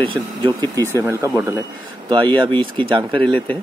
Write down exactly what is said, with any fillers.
जो कि तीस एम एल का बॉटल है। तो आइए अभी इसकी जानकारी लेते हैं।